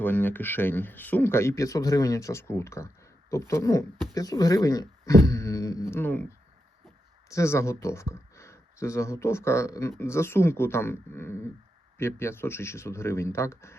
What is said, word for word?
кишені, сумка і п'ятсот гривень ця скрутка. Тобто, ну, п'ятсот гривень, ну, це заготовка. Це заготовка. За сумку там п'ятсот чи шістсот гривень, так?